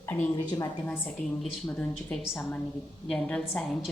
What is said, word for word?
आणि इंग्रजी माध्यमासाठी इंग्लिशमधून जे काही सामान्य जनरल सायन्सचे